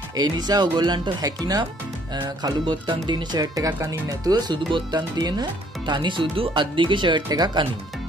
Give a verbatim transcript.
ඒ නිසා ඔයගොල්ලන්ට හැකිනම් කළු බොත්තම් තියෙන ෂර්ට් එකක් අඳින්න නැතුව සුදු බොත්තම් තියෙන තනි සුදු අද්දික ෂර්ට් එකක් අඳින්න.